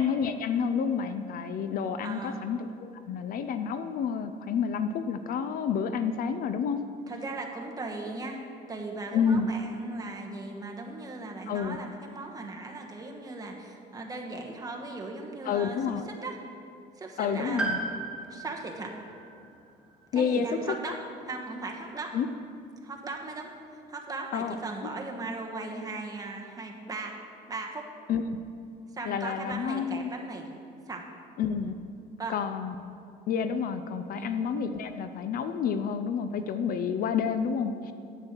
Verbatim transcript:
Nó nhẹ nhanh hơn, đúng hông bạn? Tại đồ ăn có À. sẵn trong tủ lạnh là lấy ra nấu, ơ, khoảng mười lăm phút là có bữa ăn sáng rồi, đúng hông? Thật ra là cũng tùy nha, tùy vào cái món Ừm. bạn là gì mà đúng như là bạn nói là Ừ. mấy cái món hồi nãy là, kiểu, giống như là, ờ, đơn giản thôi, ví dụ giống như, Ừ, ơ, đúng xúc rồi. xích á, xúc xích, Ừ, đúng rồi. ờm, sausage à? Cái Yeah, gì yeah, ta? xúc xích. Hot dog, hông, hổng phải hot dog, Ừm. hot dog mới đúng. Hot dog là chỉ Ờ. cần bỏ vô microwave hai, a, hai ba ba phút, Ừm, xong là có là cái là bánh mì nó kẹp bánh mì, xong. Ừm, Phải hông? còn yeah, đúng rồi, còn phải ăn Ừm. món Việt Nam là phải nấu nhiều hơn, đúng hông? Phải chuẩn bị qua đêm, đúng hông?